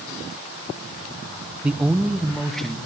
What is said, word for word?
The only emotion